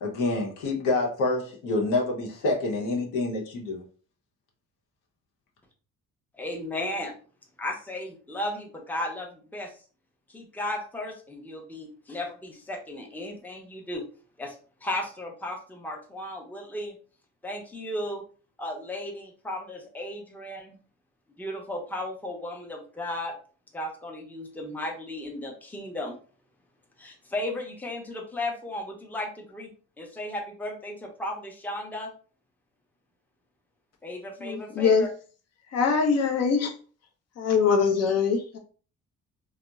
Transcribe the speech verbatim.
Again, keep God first. You'll never be second in anything that you do. Amen. I say love you, but God loves you best. Keep God first, and you'll be never be second in anything you do. That's Pastor Apostle Martwan Woodley. Thank you, uh, Lady Prophetess Adrian, beautiful, powerful woman of God. God's going to use them mightily in the kingdom. Favor, you came to the platform. Would you like to greet and say happy birthday to Prophetess Shonda? Favor, favor, favor. Yes. Hi, hi. Hi, Mother Joy.